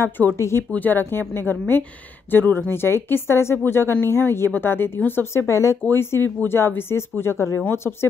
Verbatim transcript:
आप छोटी ही पूजा रखें, अपने घर में जरूर रखनी चाहिए। किस तरह से पूजा करनी है ये बता देती हूँ। सबसे पहले कोई सी भी पूजा आप विशेष पूजा कर रहे हो, सबसे